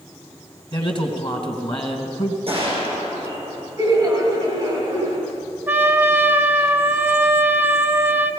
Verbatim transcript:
Their little plot of land.